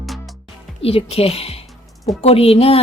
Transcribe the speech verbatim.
이렇게 목걸이는